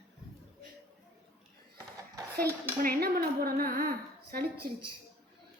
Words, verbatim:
சரி, இப்போ நான் என்ன பண்ண போகிறேன்னா, சளிச்சிருச்சு.